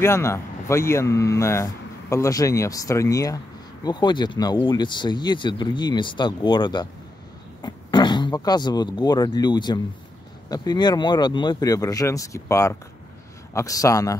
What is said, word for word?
Яна военное положение в стране, выходит на улицы, едет в другие места города, показывают город людям. Например, мой родной Преображенский парк, Оксана.